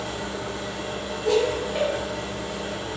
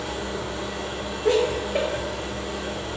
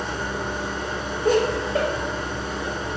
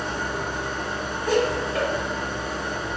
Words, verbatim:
(no speech)